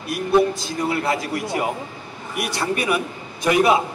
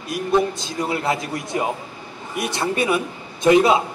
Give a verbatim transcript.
인공지능을 가지고 있죠. 이 장비는 저희가